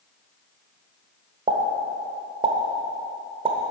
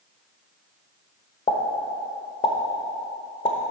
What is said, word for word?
(no speech)